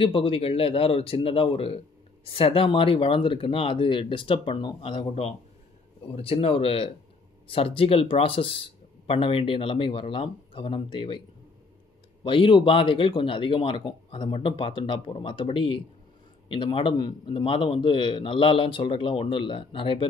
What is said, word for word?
பகுதிகளில் ஏதாவது ஒரு சின்னதாக ஒரு செதை மாதிரி வளர்ந்துருக்குன்னா அது டிஸ்டர்ப் பண்ணும். அதை கூட்டம் ஒரு சின்ன ஒரு சர்ஜிக்கல் ப்ராசஸ் பண்ண வேண்டிய நிலைமை வரலாம். கவனம் தேவை. வயிறு உபாதைகள் கொஞ்சம் அதிகமாக இருக்கும், அதை மட்டும் பார்த்துட்டா போகிறோம். மற்றபடி இந்த மாதம் இந்த மாதம் வந்து நல்லா இல்லைன்னு சொல்கிறதுக்கெலாம் ஒன்றும் இல்லை. நிறைய பேர்